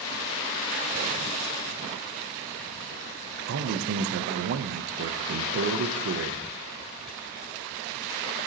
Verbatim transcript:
All the things that I wanted to work completely clear.